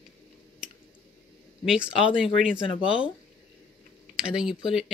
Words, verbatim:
Mix all the ingredients in a bowl, and then you put it